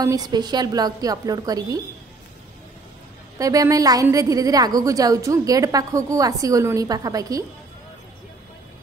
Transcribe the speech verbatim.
मैं special blog T upload करी। तो ये आम लाइन रे धीरे धीरे आग को जाऊँ गेट पाख को आसीगलुणी पाखापाखि।